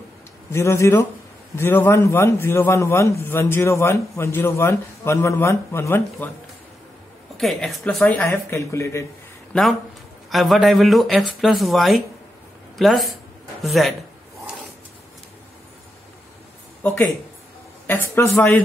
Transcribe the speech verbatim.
zero zero zero one one zero one one one zero one one zero one one one one one one one. Okay, x plus y I have calculated. Now I, what I will do, x plus y plus z. Okay, x plus y is